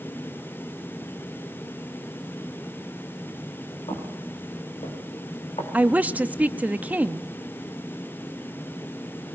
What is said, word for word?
I wish to speak to the king.